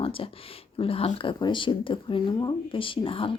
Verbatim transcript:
মজা। এগুলো হালকা করে সিদ্ধ করে নেব, বেশি না হালকা